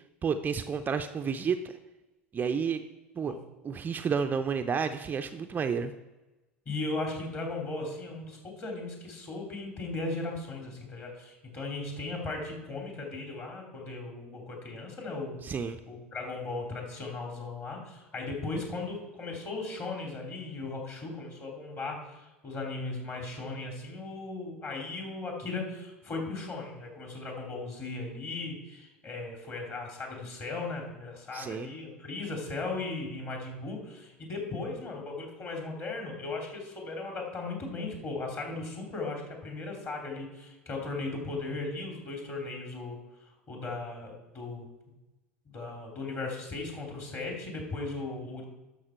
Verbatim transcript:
pô, tem esse contraste com o Vegeta. E aí, pô, o risco da, da humanidade, enfim, acho muito maneiro. E eu acho que Dragon Ball, assim, é um dos poucos animes que soube entender as gerações, assim, tá ligado? Então a gente tem a parte cômica dele lá, quando o Goku é criança, né? O, Sim, o Dragon Ball tradicionalzão lá. Aí depois, quando começou os shonens ali, e o Hakusho começou a bombar os animes mais shonen, assim, o, aí o Akira foi pro shonen. Aí começou o Dragon Ball Z ali, é, foi a, a saga do Cell, né? A primeira saga sim. ali, Frieza, Cell e, e Majin Buu. E depois, mano, o bagulho ficou mais moderno. Eu acho que eles souberam adaptar muito bem. Tipo, a saga do Super, eu acho que é a primeira saga ali, que é o Torneio do Poder ali, os dois torneios, o, o da, do, da, do Universo seis contra o sete, e depois o, o